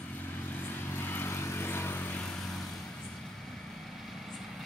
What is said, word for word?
(no speech)